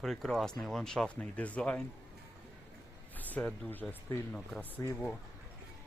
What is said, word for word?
Прекрасний ландшафтний дизайн. Все дуже стильно, красиво.